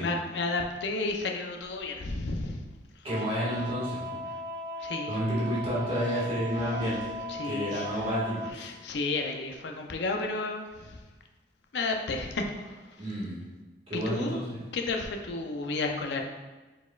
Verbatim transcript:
Me, me adapté y salió todo bien. Qué bueno entonces. Sí. ¿Cómo es que te pudiste adaptar a ese nuevo ambiente? Sí. Que era nuevo para ti. Sí, fue complicado, pero me adapté. Mm, qué ¿Y bueno, tú? Entonces. ¿Qué tal fue tu vida escolar?